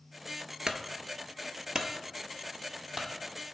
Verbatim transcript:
(no speech)